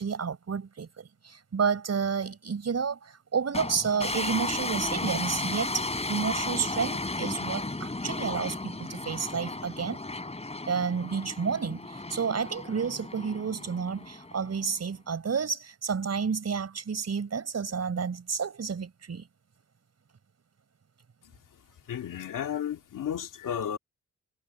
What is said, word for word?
actually outward bravery, but uh, you know overlooks uh, the emotional resilience. Yet, emotional strength is what actually allows people to face life again and each morning. So I think real superheroes do not always save others. Sometimes they actually save themselves, and that itself is a victory. Mhm. And most uh,